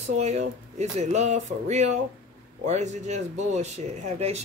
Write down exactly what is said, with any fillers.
soil? Is it love for real? Or is it just bullshit? Have they